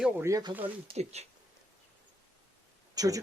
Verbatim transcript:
Oraya kadar gittik. Çocuk